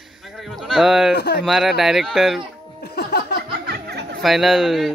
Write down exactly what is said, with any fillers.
और हमारा director final